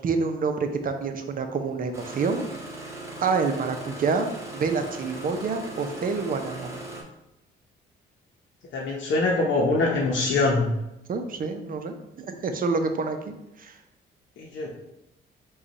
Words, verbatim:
tiene un nombre que también suena como una emoción. A, el maracuyá, B, la chirimoya o C, el guanábana. Que también suena como una emoción. Sí, no sé. Eso es lo que pone aquí. Y yo...